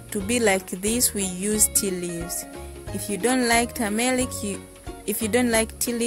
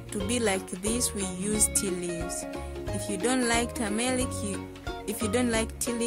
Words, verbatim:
to be like this, we use tea leaves. If you don't like turmeric, you, if you don't like tea leaves,